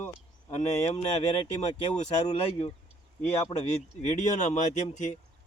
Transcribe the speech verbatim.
અને એમને આ વેરાયટીમાં કેવું સારું લાગ્યું એ આપણે વિડીયોના માધ્યમથી